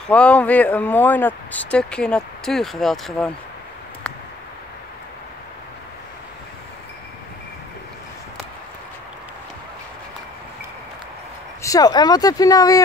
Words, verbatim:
Gewoon weer een mooi nat stukje natuurgeweld gewoon. Zo, en wat heb je nou weer?